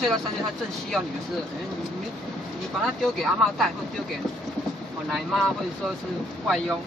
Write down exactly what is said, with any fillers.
这段时间他正需要你的时候，哎，你你你把它丢给阿嬷带，或丢给我奶妈，或者说是外佣。